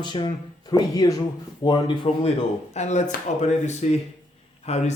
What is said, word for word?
Three years warranty from Lidl. And let's open it to see how this